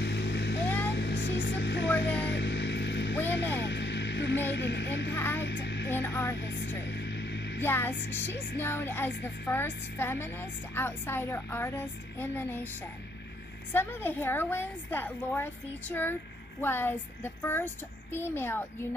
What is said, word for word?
And she supported women who made an impact in our history. Yes, she's known as the first feminist outsider artist in the nation. Some of the heroines that Laura featured was the first female United